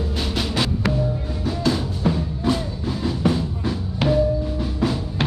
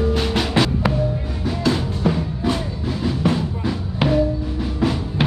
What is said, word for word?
(no speech)